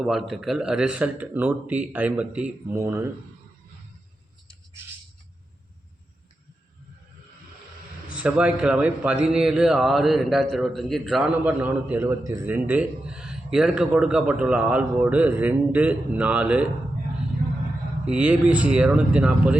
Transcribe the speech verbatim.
வாழ்த்துக்கள். ரிசல்ட் நூற்றி ஐம்பத்தி மூணு. செவ்வாய்க்கிழமை பதினேழு ஆறு ரெண்டாயிரத்தி இருபத்தஞ்சி. ட்ரா நம்பர் நானூற்றி எழுபத்தி ரெண்டு. இதற்கு கொடுக்கப்பட்டுள்ள ஆல்போர்டு ரெண்டு நாலு. ஏபிசி இரநூத்தி நாற்பது,